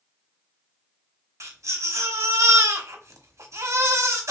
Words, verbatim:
(no speech)